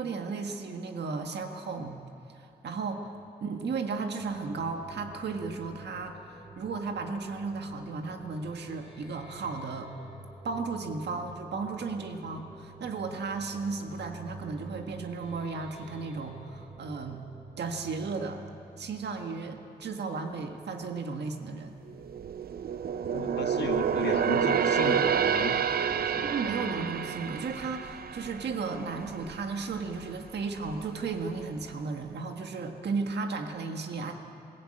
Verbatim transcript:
有点类似于那个 Sherlock Holmes。然后，嗯，因为你知道他智商很高，他推理的时候，他如果他把这个智商用在好的地方，他可能就是一个好的帮助警方，就是帮助正义这一方。那如果他心思不单纯，他可能就会变成那种 Moriarty， 他那种呃比较邪恶的，倾向于制造完美犯罪那种类型的人。他是有两种性格。没有两种性格，就是他就是这个男主，他的设定就是一个非常就推理能力很强的人，然后就是根据他展开了一系列案